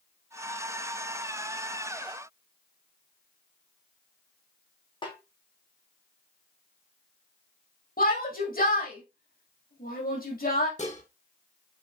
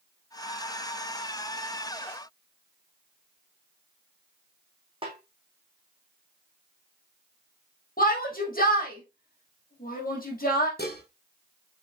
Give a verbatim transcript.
Why won't you die? Why won't you die?